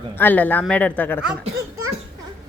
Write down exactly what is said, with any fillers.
അല്ലല്ല അമ്മയുടെ അടുത്താണ് കിടക്കുന്നത്.